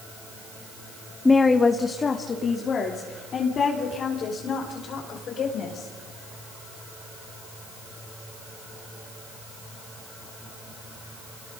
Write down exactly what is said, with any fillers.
Mary was distressed at these words, and begged the Countess not to talk of forgiveness.